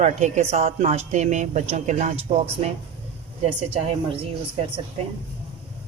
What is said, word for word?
पराठे के साथ नाश्ते में, बच्चों के लंच बॉक्स में, जैसे चाहे मर्ज़ी यूज़ कर सकते हैं।